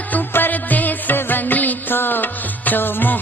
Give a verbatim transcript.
तू परदेस वञी थो छो